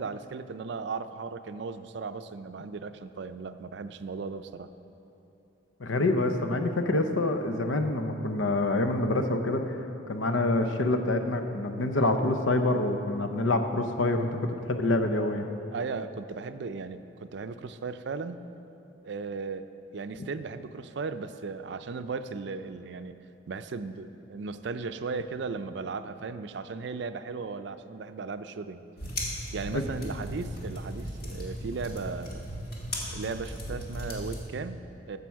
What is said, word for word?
على سكيلة ان انا اعرف احرك الماوس بسرعه بس وان يبقى عندي رياكشن تايم، لا ما بحبش الموضوع ده بصراحه. غريبة بس مع اني فاكر يا اسطى زمان لما كنا ايام المدرسة وكده كان معانا الشلة بتاعتنا، كنا بننزل على طول السايبر وكنا بنلعب كروس فاير، وانت كنت بتحب اللعبة دي أوي يعني. ايوه كنت بحب، يعني كنت بحب كروس فاير فعلا. آه يعني ستيل بحب كروس فاير، بس عشان الفايبس اللي اللي يعني بحس بنوستالجيا شويه كده لما بلعبها، فاهم؟ مش عشان هي لعبه حلوه ولا عشان بحب العاب الشوتينج. يعني مثلا الحديث الحديث آه، في لعبه لعبه شفتها اسمها ويب كام.